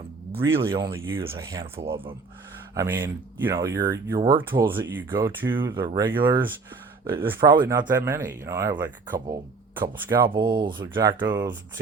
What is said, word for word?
really only use a handful of them. I mean, you know, your your work tools that you go to, the regulars, there's probably not that many. You know, I have like a couple couple scalpels, X-Actos,